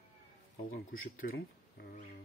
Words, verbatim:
алған көшеттерім